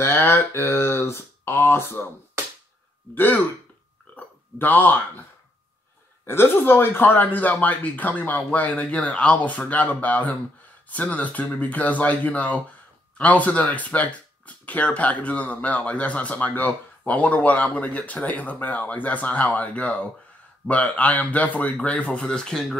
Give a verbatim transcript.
That is awesome. Dude, Dawn. And this was the only card I knew that might be coming my way. And again, I almost forgot about him sending this to me because, like, you know, I don't sit there and expect care packages in the mail. Like, that's not something I go, well, I wonder what I'm going to get today in the mail. Like, that's not how I go. But I am definitely grateful for this Ken Griffey